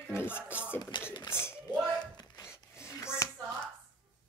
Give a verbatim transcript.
Neyse, super cute.